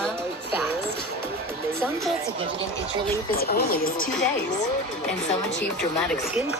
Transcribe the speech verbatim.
fast. Some felt significant itch relief as early as two days, and some achieved dramatic skin